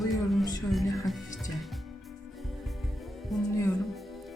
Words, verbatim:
Koyuyorum şöyle hafifçe. Unluyorum.